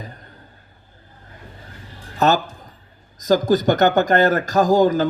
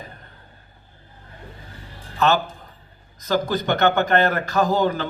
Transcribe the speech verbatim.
आप सब कुछ पका पकाया रखा हो और